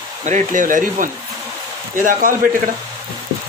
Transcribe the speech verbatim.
మరి ఇట్లా లేవు అరిగిపోయింది. ఏదో ఆ కాలు పెట్టి ఇక్కడ